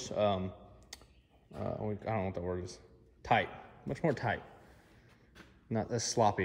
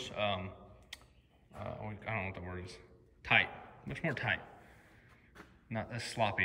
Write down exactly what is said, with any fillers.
um, uh, I don't know what the word is, tight, much more tight, not this sloppy.